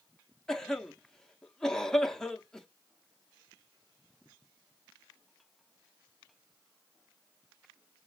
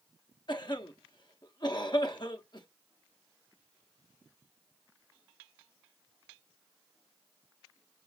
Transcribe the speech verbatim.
(no speech)